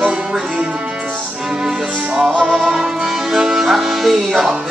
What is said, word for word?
ringing to sing me a song. Wrap me up